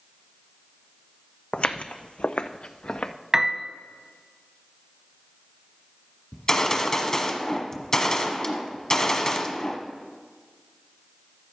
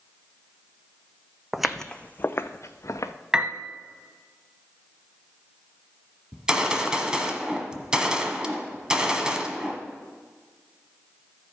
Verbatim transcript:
(no speech)